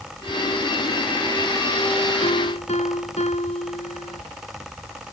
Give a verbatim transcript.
(no speech)